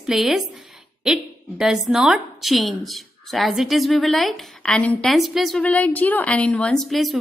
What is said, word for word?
place, it does not change. So as it is we will write, and in tens place we will write zero, and in ones place we